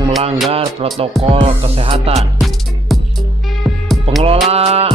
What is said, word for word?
melanggar protokol kesehatan. Pengelola